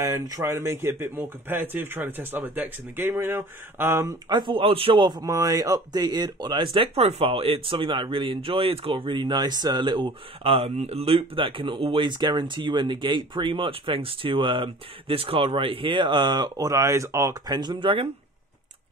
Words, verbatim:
and trying to make it a bit more competitive, trying to test other decks in the game right now, um, I thought I would show off my updated Odd Eyes deck profile. It's something that I really enjoy. It's got a really nice uh, little um, loop that can always guarantee you a negate pretty much, thanks to um, this card right here, uh, Odd Eyes Arc Pendulum Dragon.